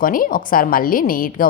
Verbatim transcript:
కొని ఒకసారి మళ్ళీ నీట్గా